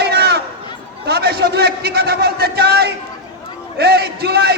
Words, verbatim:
তবে শুধু একটি কথা বলতে চাই, এই জুলাই